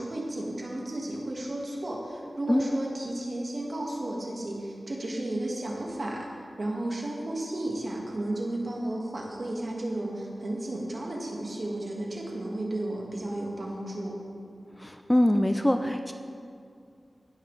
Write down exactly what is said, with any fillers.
会紧张自己会说错。如果说嗯提前先告诉我自己这只是一个想法，然后深呼吸一下，可能就会帮我缓和一下这种很紧张的情绪。我觉得这可能会对我比较有帮助。嗯，没错。